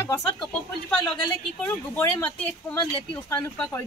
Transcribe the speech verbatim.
গছত কপৌ ফুলজোপা লগালে কি কৰোঁ গোবৰে মাটি একমান লেপি উশাহ নোপোৱা কৰি